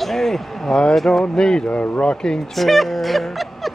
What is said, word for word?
Hey. I don't need a rocking chair.